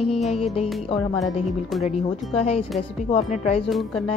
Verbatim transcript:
नहीं है ये दही, और हमारा दही बिल्कुल रेडी हो चुका है। इस रेसिपी को आपने ट्राई ज़रूर करना है।